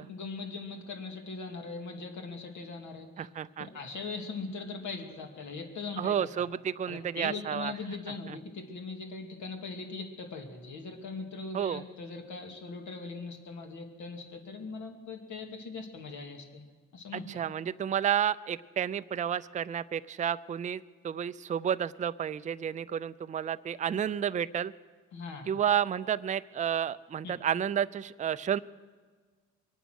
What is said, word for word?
गंमत-जंमत करण्यासाठी जाणार आहे, मज्जा करण्यासाठी जाणार आहे. तर अशा वेळेस मित्र तर पाहिजेतच आपल्याला. एकटं जाऊन काय हो, करणार? सोबती कारण कोणीतरी ती गोष्ट असावा. मला तिथेच जाणवली, की तिथले मी जे काही ठिकाणं पाहिली ती एकटं पाहिलं. हे जर का मित्र हो. वगैरे असतं, जर का सोलो ट्रॅव्हलिंग नसतं, माझं एकटं नसतं, तर मला प त्यापेक्षा जास्त मजा आली असती, असं म्हणता अच्छा, येईल. म्हणजे तुम्हाला एकट्याने प्रवास करण्यापेक्षा कोणी सोबत सोबत असलं पाहिजे, जेणेकरून तुम्हाला ते आनंद भेटेल हां, हां. किंवा म्हणतात ना, एक अ, म्हणतात हं. आनंदाचे क्ष अ, क्षण